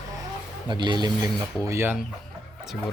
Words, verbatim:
Naglilimlim na po yan. Siguro